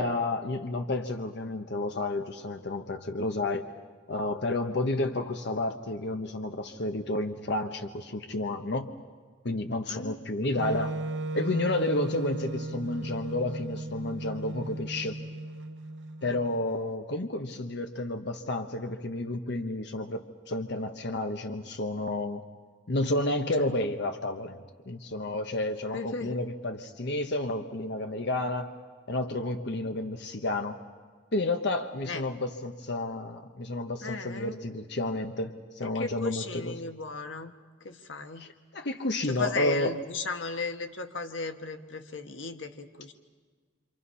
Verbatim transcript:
Ah, io non penso che ovviamente lo sai, o giustamente non penso che lo sai, eh, per un po' di tempo a questa parte che io mi sono trasferito in Francia quest'ultimo anno, quindi non sono più in Italia, e quindi una delle conseguenze è che sto mangiando, alla fine sto mangiando poco pesce, però comunque mi sto divertendo abbastanza, anche perché i miei coinquilini sono, pre- sono internazionali, cioè non sono, non sono neanche europei in realtà volendo. Quindi sono- c'è c'è una coinquilina che è palestinese, una coinquilina che è americana e un altro coinquilino che è messicano. Quindi in realtà mi sono Eh, abbastanza, mi sono abbastanza eh. divertito ultimamente, E stiamo che mangiando molte cucini cose. di buono? Che fai? Da che Cioè, cucino? cos'è, Eh, diciamo, le, le tue cose pre- preferite? Che cucini?